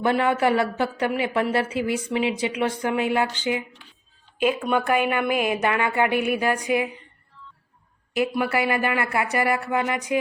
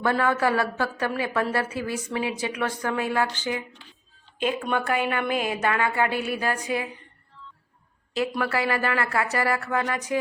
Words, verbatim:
બનાવતા લગભગ તમને પંદરથી વીસ મિનિટ જેટલો સમય લાગશે। એક મકાઈના મેં દાણા કાઢી લીધા છે। એક મકાઈના દાણા કાચા રાખવાના છે।